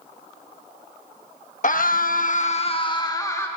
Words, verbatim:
(no speech)